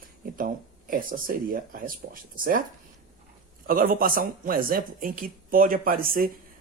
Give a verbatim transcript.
Então, essa seria a resposta, tá certo? Agora eu vou passar um, um exemplo em que pode aparecer